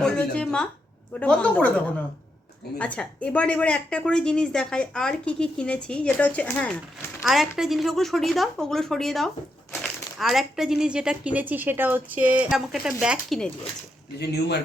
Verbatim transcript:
বলেছে মা ওটা বন্ধ করে দাও না। আচ্ছা এবার এবার একটা করে জিনিস দেখাই আর কি কি কিনেছি, যেটা হচ্ছে হ্যাঁ আর একটা জিনিস, ওগুলো সরিয়ে দাও ওগুলো সরিয়ে দাও আর একটা জিনিস যেটা কিনেছি সেটা হচ্ছে আমাকে একটা ব্যাগ কিনে দিয়েছে।